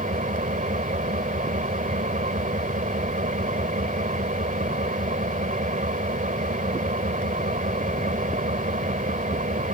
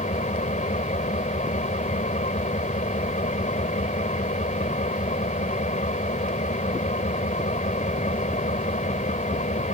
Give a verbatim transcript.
(no speech)